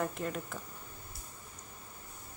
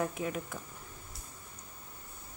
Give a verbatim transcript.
എടുക്കാം.